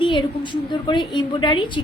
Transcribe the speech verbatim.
এরকম সুন্দর করে এমব্রয়ডারি